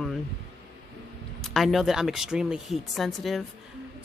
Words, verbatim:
I know that I'm extremely heat sensitive,